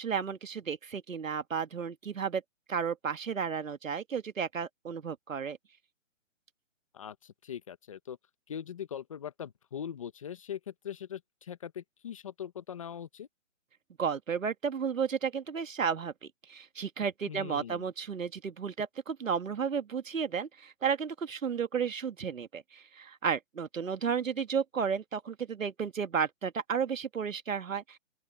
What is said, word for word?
আসলে এমন কিছু দেখছে কিনা বা ধরুন কিভাবে কারোর পাশে দাঁড়ানো যায় কেউ যদি একা অনুভব করে? আচ্ছা ঠিক আছে। তো কেউ যদি গল্পের বার্তা ভুল বোঝে, সেক্ষেত্রে সেটা ঠেকাতে কি সতর্কতা নেওয়া উচিত? গল্পের বার্তা ভুল বোঝাটা কিন্তু বেশ স্বাভাবিক। শিক্ষার্থীদের হুম। মতামত শুনে যদি ভুলটা আপনি খুব নম্রভাবে বুঝিয়ে দেন, তারা কিন্তু খুব সুন্দর করে শুধরে নেবে। আর নতুন উদাহরণ যদি যোগ করেন, তখন কিন্তু দেখবেন যে বার্তাটা আরো বেশি পরিষ্কার হয়।